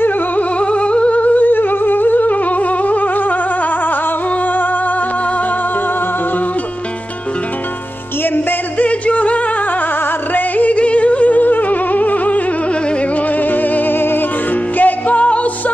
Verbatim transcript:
Y en vez de llorar, reír.